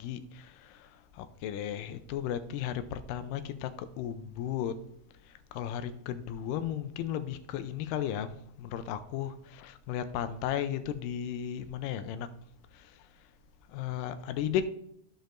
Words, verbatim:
pagi. Oke deh, itu berarti hari pertama kita ke Ubud. Kalau hari kedua mungkin lebih ke ini kali ya. Menurut aku ngelihat pantai gitu di mana ya enak. Eh, ada ide